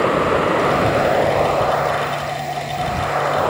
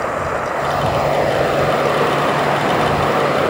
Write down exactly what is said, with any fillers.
(no speech)